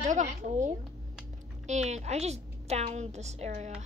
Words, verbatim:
dug a hole, and I just found this area.